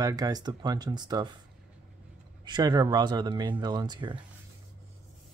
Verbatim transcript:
bad guys to punch and stuff. Shredder and Raza are the main villains here.